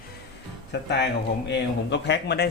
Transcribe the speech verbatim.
สไตล์ของผมเองผมก็แพ็คมาได้